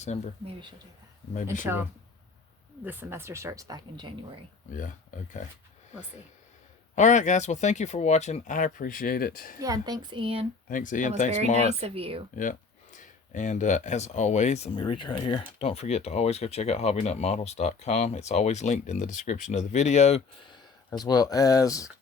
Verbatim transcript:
December. Maybe she'll do that. Maybe Until she will. The semester starts back in January. Yeah, okay. We'll see. All right, guys. Well, thank you for watching. I appreciate it. Yeah, and thanks, Ian. Thanks, Ian. That was thanks, very Mark. Very nice of you. Yeah. And uh, as always, let me reach right here. Don't forget to always go check out hobby nut models dot com. It's always linked in the description of the video, as well as